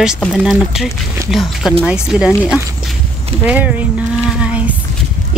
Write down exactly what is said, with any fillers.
There's a banana tree. Look, nice gila niya. Very nice.